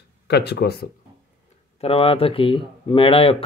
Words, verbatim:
ఖర్చు కోసం. తర్వాతకి మెడ యొక్క